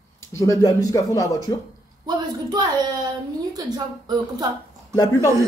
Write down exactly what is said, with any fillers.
Je vais mettre de la musique à fond dans la voiture. Ouais, parce que toi, euh, minute, t'es déjà euh, comme ça. La plupart du